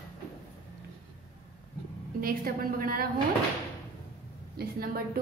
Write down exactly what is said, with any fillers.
Next आपण बघणार आहोत लेसन नंबर टू.